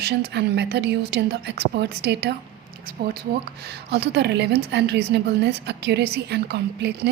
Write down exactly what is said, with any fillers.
and method used in the expert's data, expert's work, also the relevance and reasonableness, accuracy and completeness.